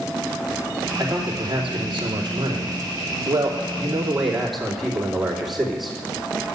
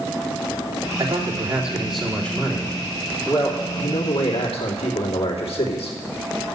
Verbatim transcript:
I thought that perhaps getting so much money... Well, you know the way it acts on people in the larger cities.